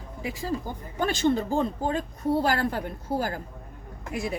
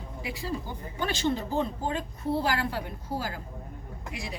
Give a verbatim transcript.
দেখছেন অনেক সুন্দর বোন, পরে খুব আরাম পাবেন, খুব আরাম। এই যে